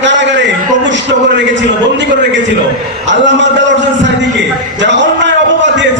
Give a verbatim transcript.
কারাগারে প্রবিষ্ট করে রেখেছিল, বন্দী করে রেখেছিল। আল্লামা দেলোয়ার হোসেন সাঈদীকে যারা অন্যায় অপবাদ দিয়েছে